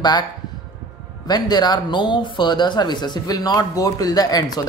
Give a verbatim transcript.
back when there are no further services. It will not go till the end. So